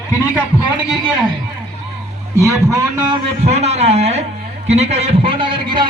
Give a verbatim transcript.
किन्हीं का फोन गिर गया है, ये फोन ये फोन आ रहा है, किन्हीं का ये फोन अगर गिरा